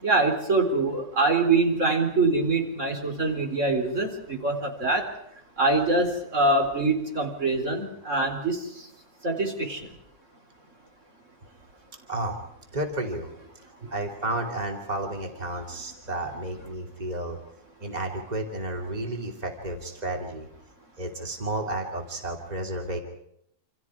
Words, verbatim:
Yeah, it's so true. I've been trying to limit my social media uses because of that. I just uh, breeds comparison and dissatisfaction. Ah, good for you. I found unfollowing accounts that make me feel inadequate and a really effective strategy. It's a small act of self preservation.